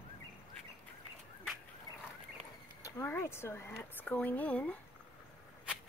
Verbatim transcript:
Alright, so that's going in.